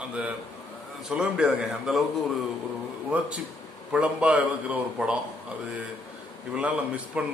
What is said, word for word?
அந்த சொல்லவே முடியாதுங்க, அந்த அளவுக்கு ஒரு ஒரு உணர்ச்சி பிழம்பா இருக்கிற ஒரு படம். அது இவ்வளவு நாள் நான் மிஸ் பண்ண